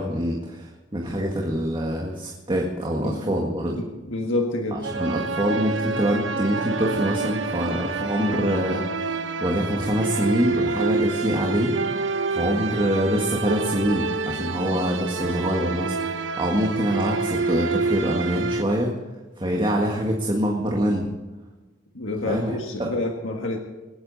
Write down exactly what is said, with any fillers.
من من حاجة الستات أو الأطفال برضه. بالظبط كده. عشان الأطفال ممكن تبقى تيجي في طفل مثلا ف- في عمر وليكن خمس سنين والحاجة اللي تليق عليه في عمر لسه ثلاث سنين عشان هو لسه صغير مثلا، أو ممكن العكس الطفل يبقى مليان شوية فيلاقي عليه حاجة سن أكبر منه. فاهم؟ مش في مرحلة